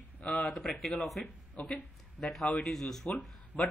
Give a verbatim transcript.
uh, the practical of it, okay, that how it is useful. But